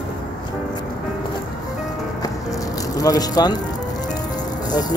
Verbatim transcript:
Bin mal gespannt, was